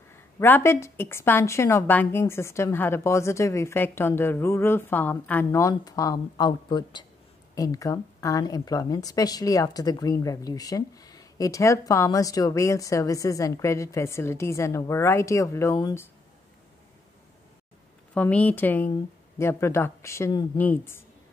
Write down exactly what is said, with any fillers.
Rapid expansion of banking system had a positive effect on the rural farm and non-farm output, income and employment, especially after the Green Revolution. It helped farmers to avail services and credit facilities and a variety of loans for meeting their production needs.